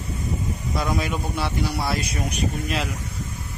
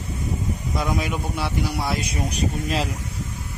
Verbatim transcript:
para may lubog natin ng maayos yung sigunyal.